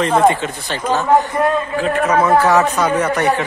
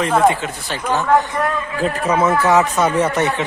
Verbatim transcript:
पहिलं तिकडच्या साईडला गट क्रमांक आठ चालू आहे आता इकडे.